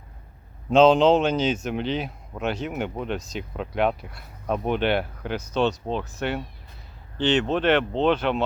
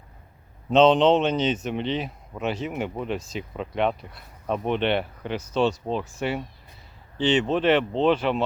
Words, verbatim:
На оновленій землі врагів не буде всіх проклятих, а буде Христос Бог Син і буде Божа